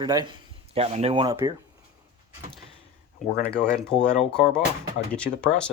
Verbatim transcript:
today. Got my new one up here. We're going to go ahead and pull that old carb off. I'll get you the process.